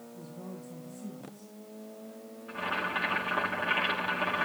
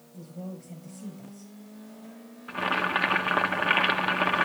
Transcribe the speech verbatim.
Os rogues have deceived us.